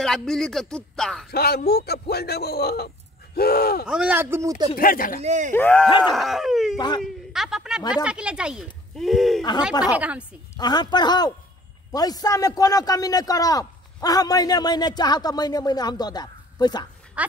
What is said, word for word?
तेरा बिल्ली के कुत्ता साल मुंह के फूल देबो हमला के मुंह तो फेर जाला आप अपना बच्चा के ले जाइए नहीं पढ़ेगा हमसे अहां पढ़ाओ पैसा में कोनो कमी नहीं करब अहां महीने महीने चाहो तो महीने महीने हम दो दे पैसा